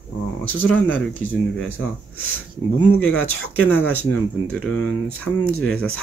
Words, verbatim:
어, 수술한 날을 기준으로 해서 몸무게가 적게 나가시는 분들은 삼 주에서 사